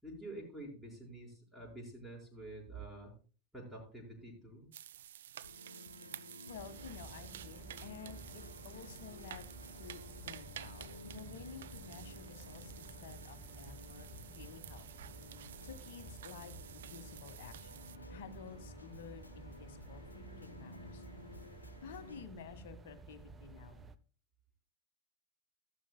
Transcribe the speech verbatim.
Did you equate business uh, business with uh, productivity too? Well, you know, I did, and it also led to burnout. You know, learning to measure results instead of effort really helped. So kids like visible action. Adults learn invisible thinking matters. How do you measure productivity now?